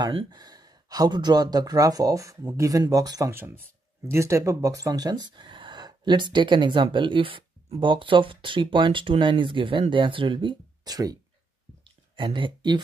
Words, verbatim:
learn how to draw the graph of given box functions. This type of box functions, let's take an example. If box of three point two nine is given, the answer will be three. And if